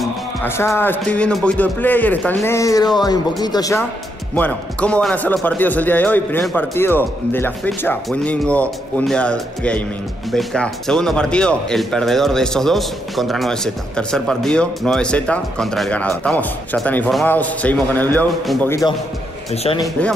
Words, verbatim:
Allá estoy viendo un poquito de player, está el negro, hay un poquito allá. Bueno, ¿cómo van a ser los partidos el día de hoy? Primer partido de la fecha, Wendigo Undead Gaming, B K. Segundo partido, el perdedor de esos dos contra nueve Z. Tercer partido, nueve Z contra el ganador. ¿Estamos? Ya están informados, seguimos con el vlog un poquito. El Johnny.